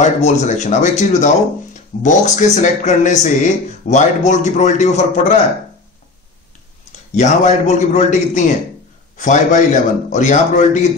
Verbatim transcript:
White ball selection. अब एक चीज बताओ, बॉक्स के सिलेक्ट करने से व्हाइट बॉल की प्रोबेबिलिटी में फर्क पड़ रहा है? यहां व्हाइट बॉल की प्रोबेबिलिटी कितनी है? फाइव बाई इलेवन, और यहां प्रोबेबिलिटी